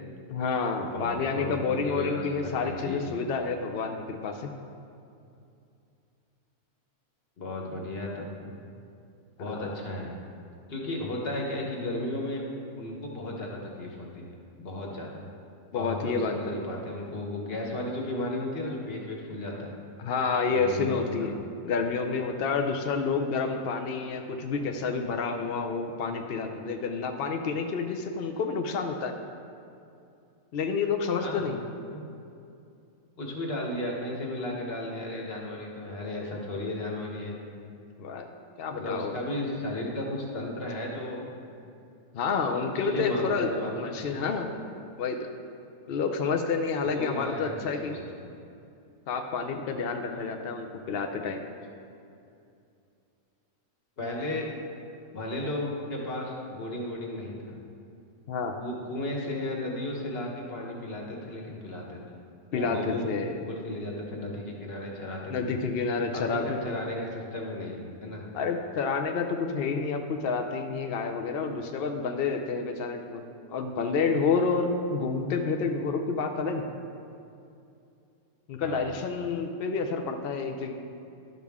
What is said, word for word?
हाँ, पानी आने का बोरिंग वोरिंग की है, सारी चीजें सुविधा है भगवान की कृपा से। बहुत बढ़िया है तब। बहुत अच्छा है। क्योंकि होता है क्या है कि गर्मियों में उनको बहुत ज़्यादा तकलीफ होती है, बहुत ज़्यादा। और बहुत, वो ये बात सह तो नहीं है। पाते, उनको वो गैस वाली जो बीमारी होती है ना, जो पेट वेट फूल जाता है। हाँ हाँ, ये तो ऐसे में होती है। गर्मियों में होता है, और दूसरा लोग गर्म पानी या कुछ भी कैसा भी भरा हुआ हो पानी पिलाते थे, गंदा पानी पीने की वजह से तो उनको भी नुकसान होता है, लेकिन ये लोग समझते हाँ, नहीं। कुछ भी डाल दिया, कहीं से भी ला के डाल दिया, अरे जानवर ही तो है, अरे ऐसा थोड़ी है, जानवर ही है। वाह, क्या मतलब बताओ। उसका भी शरीर का कुछ तंत्र है जो हाँ, उनके भी तो इसलिए एक पूरा मानते हैं, मानते हैं मशीन, हाँ। वही तो, लोग समझते नहीं, हालांकि वो हमारा तो है, अच्छा है कि समझते हैं। साफ पानी का ध्यान रखा जाता है उनको पिलाते टाइम। पहले भले लोग के पास बोरिंग वोरिंग नहीं था, हाँ, वो कुएं से या नदियों से लाके पानी पिलाते थे, लेकिन पिलाते थे। या पिलाते गऊ थे। को लेके ले जाते थे, नदी के किनारे चराते थे। नदी के किनारे अब तो चराते खैर थे। चराने का सिस्टम ही नहीं है है ना। अरे चराने का तो कुछ है ही नहीं, अब कोई चराते ही नहीं है गाय वगैरह, और दूसरे बात बंधे रहते हैं बेचारे ढोर। और बंधे ढोर और घूमते फिरते ढोरों की बात अलग है। उनका डाइजेशन पे भी असर पड़ता है एक एक